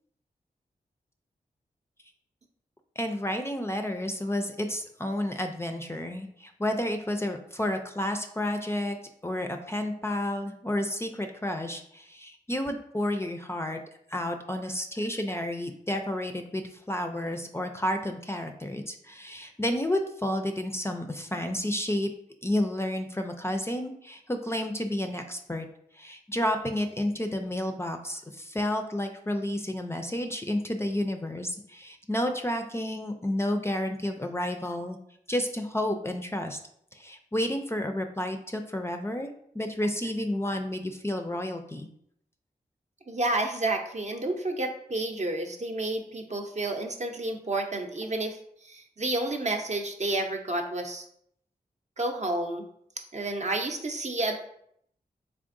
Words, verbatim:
And writing letters was its own adventure. Whether it was a, for a class project, or a pen pal, or a secret crush, you would pour your heart out on a stationery decorated with flowers or cartoon characters. Then you would fold it in some fancy shape you learned from a cousin who claimed to be an expert. Dropping it into the mailbox felt like releasing a message into the universe. No tracking, no guarantee of arrival, just hope and trust. Waiting for a reply took forever, but receiving one made you feel royalty. Yeah, exactly. And don't forget pagers. They made people feel instantly important, even if the only message they ever got was go home. And then I used to see a